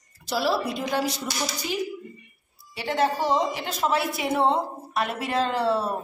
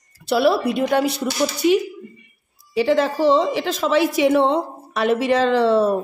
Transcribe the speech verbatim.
চলো ভিডিওটা আমি শুরু করছি। এটা দেখো, এটা সবাই চেনো, অ্যালোভেরার